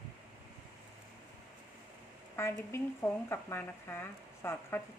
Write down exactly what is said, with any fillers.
ปลายริบบิ้นโค้งกลับมานะคะสอดเข้าที่